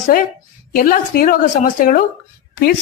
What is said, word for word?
ಎಲ್ಲ ಸ್ತ್ರೀರೋಗ ಸಮಸ್ಯೆಗಳು